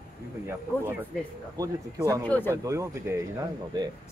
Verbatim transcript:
いうふうに約束を渡して、後日ですか？後日今日はあのやっぱり土曜日でいないので。